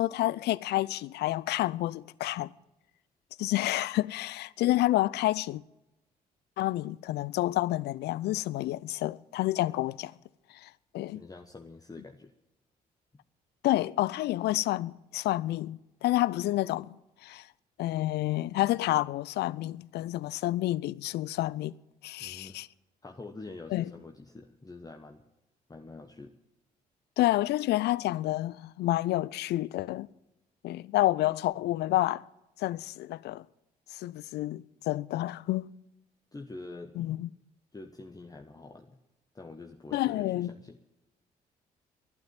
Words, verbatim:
他可以开启他要看或是不看，就是就是他如果要开启，让你可能周遭的能量是什么颜色，他是这样跟我讲的。对，很像算命师的感觉。对哦，他也会算算命，但是他不是那种，呃，他是塔罗算命跟什么生命灵数算命。嗯，塔罗我之前有去算过几次，就是还蛮蛮蛮有趣的。对啊，我就觉得他讲的蛮有趣的。对，但我没有宠物，没办法证实那个是不是真的。就觉得，嗯，就听听还蛮好玩的，但我就是不会去相信。